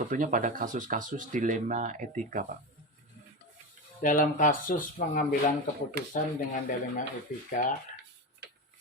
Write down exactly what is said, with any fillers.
Tentunya pada kasus-kasus dilema etika, Pak. Dalam kasus pengambilan keputusan dengan dilema etika,